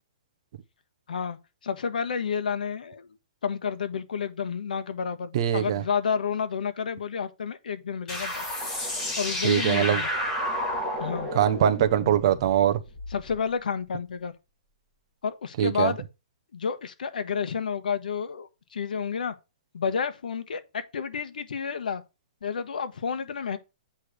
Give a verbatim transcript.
हाँ, सबसे पहले ये लाने कम कर दे, बिल्कुल एकदम ना के बराबर। ठीक अगर है। ज्यादा रोना धोना करे, बोलिए हफ्ते में एक दिन मिलेगा बस, और उस दिन भी ठीक है, मतलब लिमिटेड। हाँ। खान पान पे कंट्रोल करता हूँ और। सबसे पहले खान पान पे कर, और उसके ठीक है। बाद जो इसका एग्रेशन होगा, जो चीजें होंगी ना, बजाय फोन के एक्टिविटीज की चीजें ला। जैसे तू अब फोन इतने महंगे